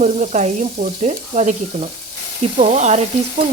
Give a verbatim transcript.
முருங்கைக்காயையும் போட்டு வதக்கிக்கணும். இப்போது அரை டீஸ்பூன்